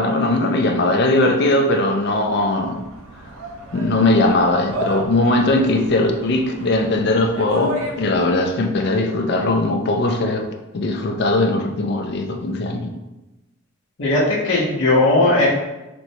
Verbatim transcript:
No, no me llamaba, era divertido, pero no, no me llamaba. ¿eh? Pero un momento en que hice el clic de entender el juego, que la verdad es que empecé a disfrutarlo como pocos he disfrutado en los últimos diez o quince años. Fíjate que yo, eh,